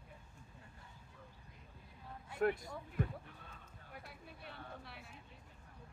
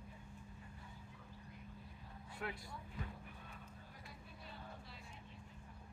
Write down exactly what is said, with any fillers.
Six.